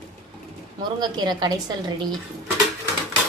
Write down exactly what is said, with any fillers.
முருங்கைக்கீரை கடைசல் ரெடி.